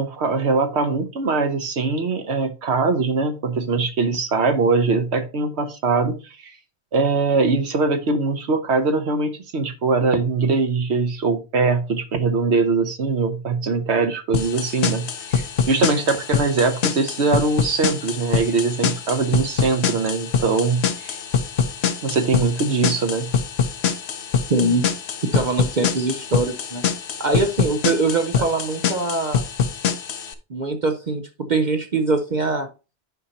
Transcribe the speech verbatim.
relatar muito mais, assim, é, casos, né, acontecimentos que eles saibam, ou às vezes até que tenham passado, é, e você vai ver que muitos locais eram realmente assim, tipo, era em igrejas, ou perto, tipo, em redondezas, assim, ou perto de cemitérios, coisas assim, né, justamente até porque nas épocas esses eram os centros, né, a igreja sempre ficava ali no centro, né, então você tem muito disso, né. Sim, ficava nos centros históricos, né. Aí, assim, eu já ouvi falar muita, muito assim, tipo, tem gente que diz assim, ah,